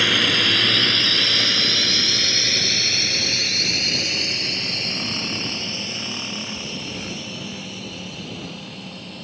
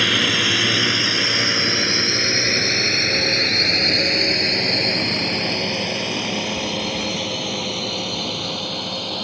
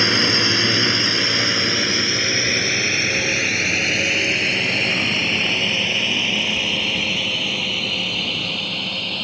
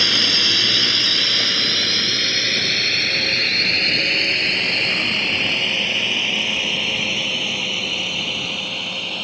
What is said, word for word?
(no speech)